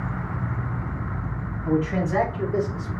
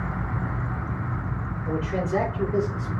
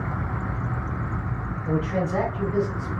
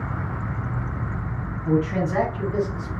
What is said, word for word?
We transact your business